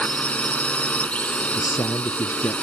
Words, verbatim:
the sound of your jet.